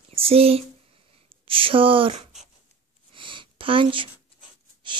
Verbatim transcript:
سه چهار پنج